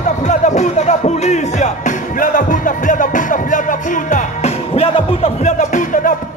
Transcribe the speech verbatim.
Filha da puta da polícia. Filha da puta, filha da puta, filha da puta. Filha da puta, filha da puta da